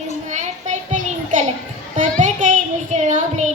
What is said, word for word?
Purple in color. Purple color is the